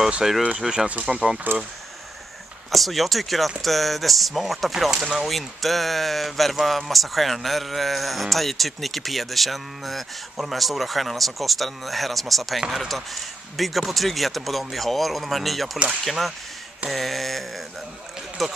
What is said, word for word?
Vad säger du, hur känns det spontant? Alltså jag tycker att det är smart av Piraterna och inte värva massa stjärnor, mm. ta i typ Nicky Pedersen och de här stora stjärnorna som kostar en herrans massa pengar, utan bygga på tryggheten på dem vi har och de här mm. nya polackerna. Eh,